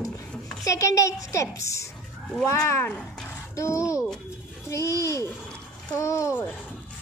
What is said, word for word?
Second eight steps. One, two, three, four,